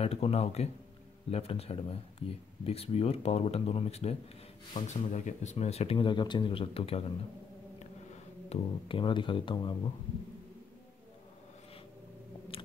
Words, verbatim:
Add को ना होके लेफ्ट हैंड साइड में है ये बिक्सबी और पावर बटन दोनों मिक्सड है। फंक्शन में जाके इसमें सेटिंग में जाके आप चेंज कर सकते हो क्या करना है। तो कैमरा दिखा देता हूँ मैं आपको।